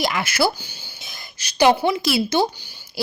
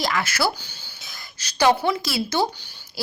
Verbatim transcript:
আসো তখন কিন্তু